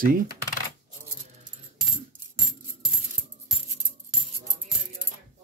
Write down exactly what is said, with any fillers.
See?